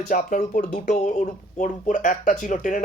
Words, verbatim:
আপনার উপর দুটো, ওর ওর উপর একটা ছিল, টেনে